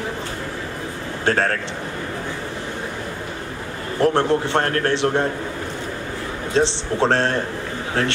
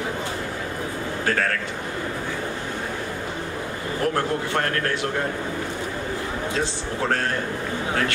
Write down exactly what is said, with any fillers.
the director. Oh, umekuwa ukifanya nini na hizo gari? Just uko na